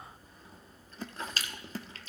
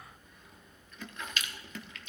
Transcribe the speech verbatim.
(no speech)